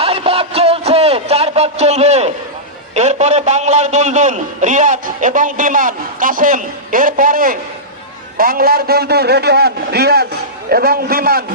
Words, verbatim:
চার ভাগ চলছে, চার ভাগ চলবে। এরপরে বাংলার দুলদুল রিয়াজ এবং বিমান কাসেম, এরপরে বাংলার দুলদুল রেডি হন রিয়াজ এবং বিমান।